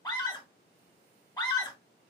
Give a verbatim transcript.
(no speech)